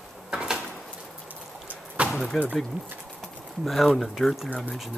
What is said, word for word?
I've got a big mound of dirt there I mentioned.